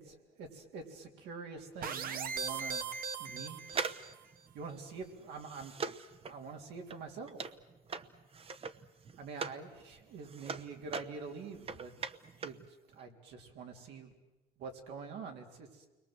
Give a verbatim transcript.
It's it's it's a curious thing. You know, you want to meet. You want to see it. I'm. I'm. I want to see it for myself. I mean, I. It may be a good idea to leave, but it, I just want to see what's going on. It's. It's.